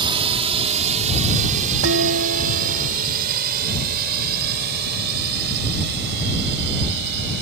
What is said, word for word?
(no speech)